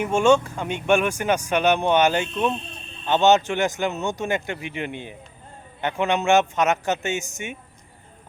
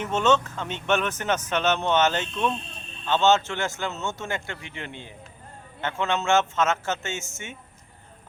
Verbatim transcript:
Blog আমি ইকবাল হোসেন, আসসালামু আলাইকুম। আবার চলে আসলাম নতুন একটা ভিডিও নিয়ে। এখন আমরা ফারাক্কাতে এসেছি